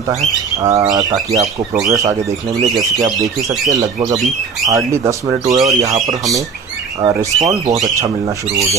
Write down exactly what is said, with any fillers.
है ताकि आपको प्रोग्रेस आगे देखने मिले। जैसे कि आप देख ही सकते हैं लगभग अभी हार्डली दस मिनट हुए और यहाँ पर हमें रिस्पॉन्स बहुत अच्छा मिलना शुरू हो गया।